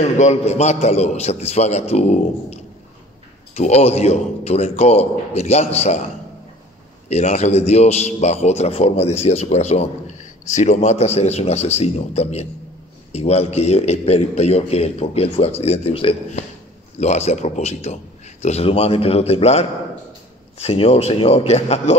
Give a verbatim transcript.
golpe, mátalo, satisfaga tu, tu odio, tu rencor, venganza. El ángel de Dios, bajo otra forma, decía a su corazón: si lo matas, eres un asesino también, igual que es peor que él, porque él fue accidente y usted lo hace a propósito. Entonces su mano empezó a temblar. Señor, Señor, ¿qué hago?